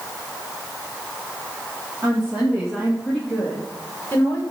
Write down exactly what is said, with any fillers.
On Sundays, I am pretty good. And one